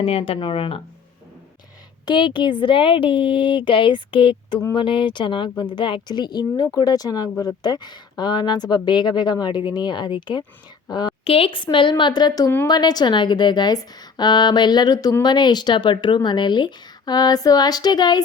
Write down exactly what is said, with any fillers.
ಬನ್ನಿ ಅಂತ ನೋಡೋಣ. Cake is ready guys. Cake ತುಂಬಾ ಚೆನ್ನಾಗಿ ಬಂದಿದೆ. ಆ್ಯಕ್ಚುಲಿ ಇನ್ನೂ ಕೂಡ ಚೆನ್ನಾಗಿ ಬರುತ್ತೆ. ನಾನು ಸ್ವಲ್ಪ ಬೇಗ ಬೇಗ ಮಾಡಿದ್ದೀನಿ ಅದಕ್ಕೆ. ಕೇಕ್ ಸ್ಮೆಲ್ ಮಾತ್ರ ತುಂಬಾ ಚೆನ್ನಾಗಿದೆ ಗೈಸ್. ಎಲ್ಲರೂ ತುಂಬಾ ಇಷ್ಟಪಟ್ಟರು ಮನೆಯಲ್ಲಿ. ಸೊ ಅಷ್ಟೇ ಗೈಸ್.